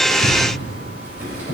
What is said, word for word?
(no speech)